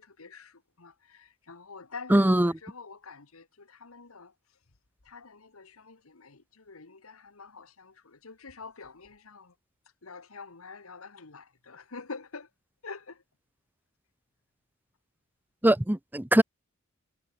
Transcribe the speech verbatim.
特别熟嘛。然后但是有时候我感觉就是他们的他的那个兄弟姐妹就是应该还蛮好相处的，就至少表面上聊天我们还是聊得很来的。可可